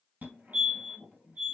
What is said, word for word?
(no speech)